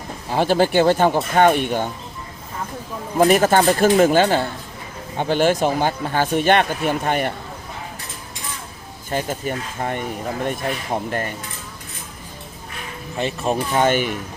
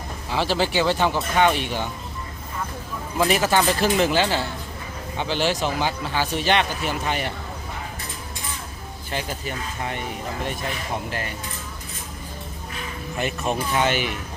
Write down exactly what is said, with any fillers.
เขาจะไม่เก็บไว้ทำกับข้าวอีกเหรอวันนี้ก็ทำไปครึ่งหนึ่งแล้วนะเอาไปเลยสองมัดมาหาซื้อยากกระเทียมไทยอ่ะใช้กระเทียมไทยเราไม่ได้ใช้หอมแดงใช้ของไทย